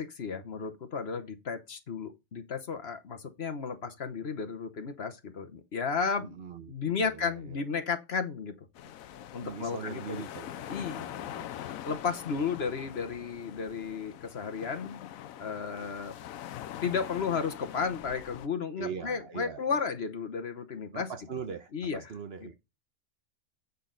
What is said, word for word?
Fiksi ya, menurutku tuh adalah detach dulu. Detach tuh, eee, maksudnya melepaskan diri dari rutinitas gitu. Ya Mhm, iya iya diniatkan, iya. dinekatkan gitu untuk melakukan itu Disadari. gitu. Ih, lepas dulu dari dari dari keseharian, eee, tidak perlu harus ke pantai, ke gunung, enggak, Iya pokoknya pokoknya iya. keluar aja dulu dari rutinitas Lepas gitu. dulu deh, Iya, lepas dulu deh. gitu.